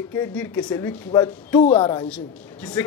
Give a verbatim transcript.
Que dire que c'est lui qui va tout arranger. Qui